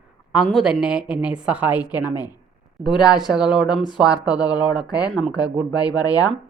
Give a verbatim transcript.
അങ്ങു തന്നെ എന്നെ സഹായിക്കണമേ. ദുരാശകളോടും സ്വാർത്ഥതകളോടൊക്കെ നമുക്ക് ഗുഡ് ബൈ പറയാം.